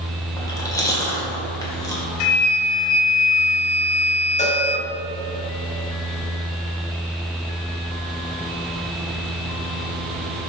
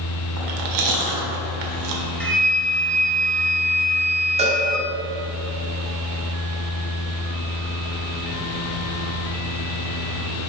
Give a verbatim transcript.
(no speech)